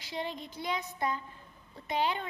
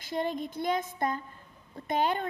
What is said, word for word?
अक्षरे घेतली असता तयार